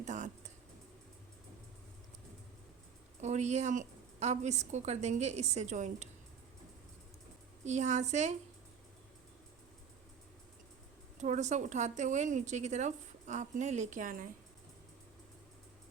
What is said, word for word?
दांत। और ये हम अब इसको कर देंगे इससे जॉइंट। यहाँ से थोड़ा सा उठाते हुए नीचे की तरफ आपने लेके आना है।